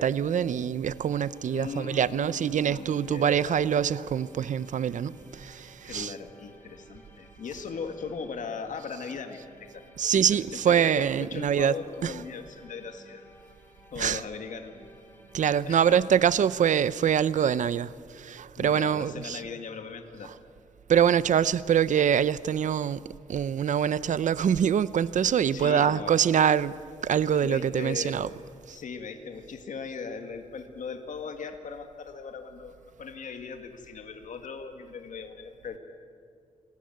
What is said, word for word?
te ayuden y es como una actividad familiar, ¿no? Si tienes tu, tu pareja y lo haces con, pues, en familia, ¿no? Claro, interesante. ¿Y eso lo, fue como para, ah, para Navidad? Exacto. Sí, sí, fue Navidad. Gracias. Como los americanos. Claro, no, pero en este caso fue, fue algo de Navidad. Pero bueno... Cena navideña propiamente. Pero bueno, Charles, espero que hayas tenido una buena charla conmigo en cuanto a eso y sí, puedas no, cocinar algo de lo que te he mencionado. Sí, me diste muchísima idea. Lo del pavo va a quedar para más tarde, para cuando mejore mi habilidad de cocina, pero lo otro yo creo que lo voy a poner.